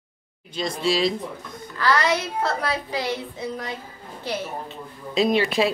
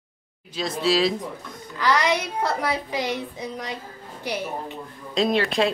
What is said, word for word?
You just did? I put my face in my cake. In your cake?